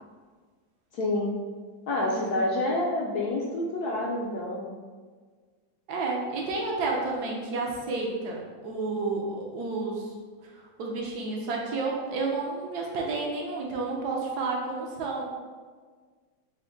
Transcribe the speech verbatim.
Sim. Ah, a cidade é bem estruturada, então. É, e tem hotel também que aceita o, os, os bichinhos, só que eu, eu não me hospedei em nenhum, então eu não posso te falar como são.